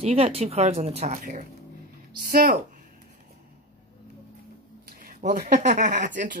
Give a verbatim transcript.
So you got two cards on the top here. So, well, it's interesting.